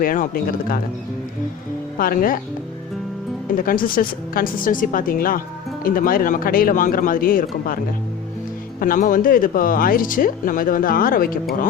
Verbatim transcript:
வேணும் அப்படிங்கிறதுக்காக. பாருங்கள், இந்த கன்சிஸ்டன்ஸ் கன்சிஸ்டன்சி பார்த்தீங்களா, இந்த மாதிரி நம்ம கடையில் வாங்குற மாதிரியே இருக்கும் பாருங்கள். இப்போ நம்ம வந்து இது இப்போ ஆயிடுச்சு, நம்ம இதை வந்து ஆற வைக்க போகிறோம்.